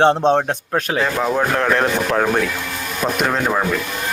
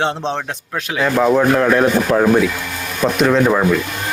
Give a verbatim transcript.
ഇതാണ് ബാബുവേട്ടൻ്റെ സ്പെഷ്യൽ. ബാബുവേട്ടൻ്റെ കടയിലത്തെ പഴംപൊരി, പത്ത് രൂപേൻ്റെ പഴംപൊരി.